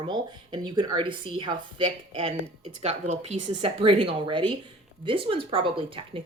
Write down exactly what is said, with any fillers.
normal, and you can already see how thick and it's got little pieces separating already. This one's probably technically